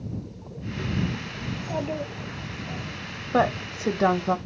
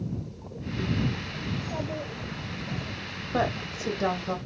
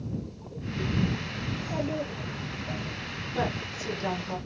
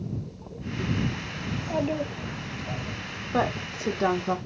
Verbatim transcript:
Aduh. Pak, sedang kok.